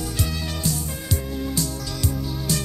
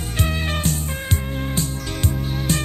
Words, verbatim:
(no speech)